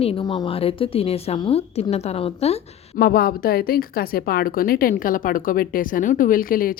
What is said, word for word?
నేను మా వారైతే తినేసాము. తిన్న తర్వాత మా బాబుతో అయితే ఇంకా కాసేపు ఆడుకొని టెన్ కల్లా పడుకోబెట్టేశాను. ట్వెల్వ్కి లేచి